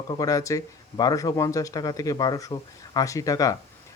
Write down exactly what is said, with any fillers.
লক্ষ্য করা আছে বারোশো পঞ্চাশ টাকা থেকে বারোশো আশি টাকা।